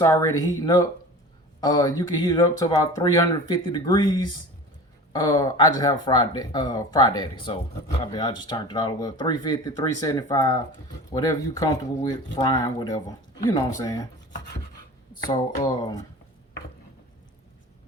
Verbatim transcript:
already heating up. Uh, you can heat it up to about three hundred fifty degrees. Uh, I just have a Fry, uh, Fry Daddy, so I mean, I just turned it all the way up. three fifty, three seventy-five, whatever you comfortable with frying, whatever. You know what I'm saying? So, um,